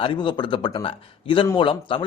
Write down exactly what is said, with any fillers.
அறிமுகப்படுத்தப்பட்டன. இதன் மூலம் தமிழ்